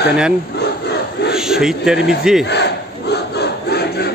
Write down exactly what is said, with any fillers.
denen şehitlerimizi